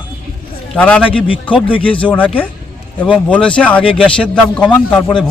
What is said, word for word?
তারা নাকি বিক্ষোভ দেখিয়েছে ওনাকে এবং বলেছে আগে গ্যাসের দাম কমান তারপরে